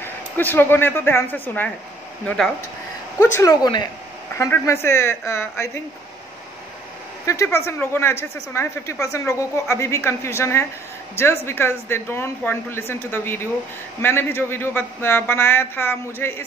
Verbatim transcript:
कुछ लोगों ने तो ध्यान से सुना है, नो डाउट। कुछ लोगों ने हंड्रेड में से आई थिंक फिफ्टी परसेंट लोगों ने अच्छे से सुना है, फिफ्टी परसेंट लोगों को अभी भी कंफ्यूजन है just because they don't want to listen to the video. मैंने भी जो वीडियो बनाया था, मुझे इस